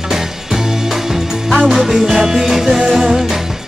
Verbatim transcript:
I will be happy there.